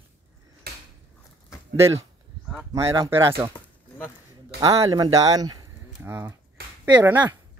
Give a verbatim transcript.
Del, ha? Mairang peraso? Lima. Ah, limandaan. Oh. Pera na.